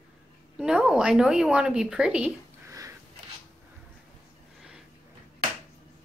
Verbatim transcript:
No, I know you want to be pretty.